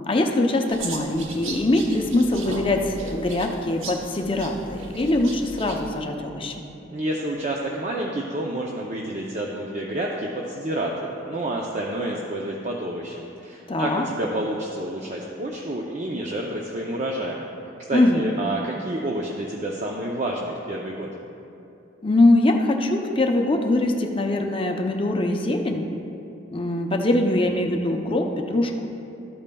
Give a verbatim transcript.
А если участок маленький, имеет ли смысл выделять грядки под сидираты или лучше сразу сажать овощи? Если участок маленький, то можно выделить одну-две грядки под сидираты, ну а остальное использовать под овощи. Так у Так. тебя получится улучшать почву и не жертвовать своим урожаем. Кстати, Мгм. а какие овощи для тебя самые важные в первый год? Ну, я хочу в первый год вырастить, наверное, помидоры и зелень. М, Под зеленью я имею в виду укроп, петрушку.